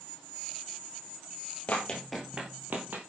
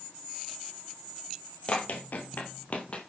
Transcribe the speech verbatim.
(no speech)